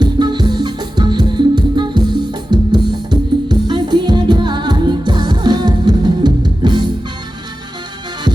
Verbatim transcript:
(no speech)